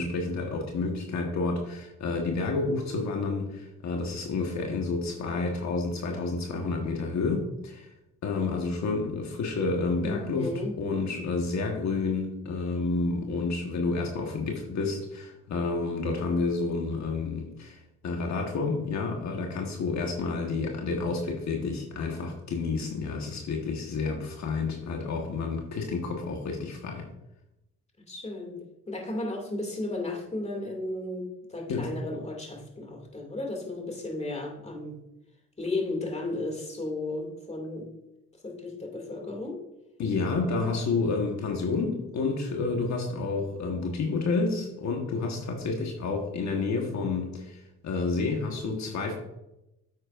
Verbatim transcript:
entsprechend halt auch die Möglichkeit, dort äh, die Berge hochzuwandern. Äh, das ist ungefähr in so zweitausend, zweitausendzweihundert Meter Höhe. Ähm, also schon frische ähm, Bergluft mhm. und äh, sehr grün. Ähm, und wenn du erstmal auf dem Gipfel bist, ähm, dort haben wir so einen ähm, Radarturm. Ja, äh, da kannst du erstmal die, den Ausblick wirklich einfach genießen. Ja, es ist wirklich sehr befreiend. Halt auch, man kriegt den Kopf auch richtig frei. Schön. Und da kann man auch so ein bisschen übernachten dann in da Ja. kleineren Ortschaften auch dann, oder? Dass man so ein bisschen mehr am Leben dran ist, so von wirklich der Bevölkerung? Ja, da hast du ähm, Pensionen und äh, du hast auch ähm, Boutique-Hotels und du hast tatsächlich auch in der Nähe vom äh, See hast du zwei